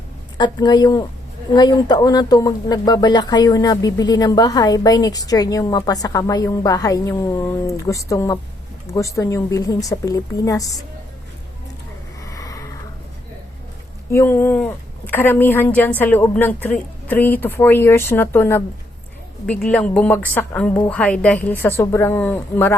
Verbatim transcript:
At ngayong, ngayong taon na to, mag, nagbabala kayo na bibili ng bahay, by next year nyo mapasakama yung bahay nyong gustong map, gusto nyong bilhin sa Pilipinas. Yung karamihan dyan sa loob ng three to four years na to na biglang bumagsak ang buhay dahil sa sobrang marami